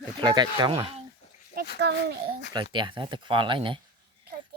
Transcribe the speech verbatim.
Cái cái trống mà. Lời tè đó, tôi phò lấy nè.